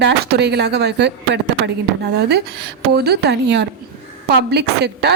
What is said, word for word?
Dash துறைகளாக வகைப்படுத்தப்படுகின்றன. அதாவது பொது, தனியார், பப்ளிக் செக்டார்,